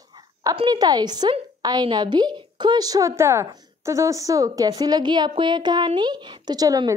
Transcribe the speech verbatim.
अपनी तारीफ सुन आईना भी खुश होता। तो दोस्तों कैसी लगी आपको यह कहानी? तो चलो मिल